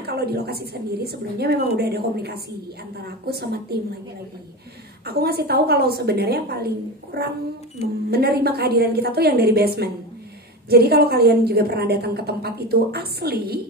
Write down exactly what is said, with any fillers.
Kalau di lokasi sendiri sebenarnya memang udah ada komunikasi antara aku sama tim lagi-lagi. Aku ngasih tahu kalau sebenarnya paling kurang menerima kehadiran kita tuh yang dari basement. Jadi kalau kalian juga pernah datang ke tempat itu asli,